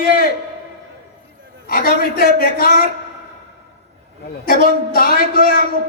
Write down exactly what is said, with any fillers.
আগামীতে বেকার এবং দায় দয়া